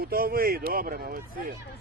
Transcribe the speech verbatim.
Готовий, добре, молодці.